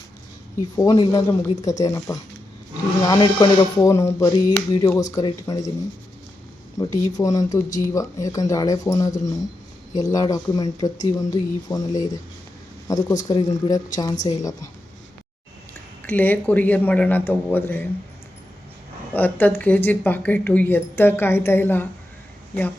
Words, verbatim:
ಈ ಫೋನ್ ಇಲ್ಲಾಂದರೆ ಮುಗಿದ ಕತೆ ಏನಪ್ಪ. ಈಗ ನಾನು ಇಟ್ಕೊಂಡಿರೋ ಫೋನು ಬರೀ ವೀಡಿಯೋಗೋಸ್ಕರ ಇಟ್ಕೊಂಡಿದ್ದೀನಿ. ಬಟ್ ಈ ಫೋನಂತೂ ಜೀವ. ಯಾಕಂದರೆ ಹಳೆ ಫೋನ್ ಆದ್ರೂ ಎಲ್ಲ ಡಾಕ್ಯುಮೆಂಟ್ ಪ್ರತಿಯೊಂದು ಈ ಫೋನಲ್ಲೇ ಇದೆ. ಅದಕ್ಕೋಸ್ಕರ ಇದನ್ನು ಬಿಡೋಕ್ಕೆ ಚಾನ್ಸೇ ಇಲ್ಲಪ್ಪ. ಕ್ಲೇ ಕೊರಿಯರ್ ಮಾಡೋಣ ಅಂತ ಹೋದರೆ ಹತ್ತತ್ತು ಕೆ ಜಿ ಪ್ಯಾಕೆಟು ಎತ್ತ ಕಾಯ್ತಾಯಿಲ್ಲ. ಯಪ್ಪ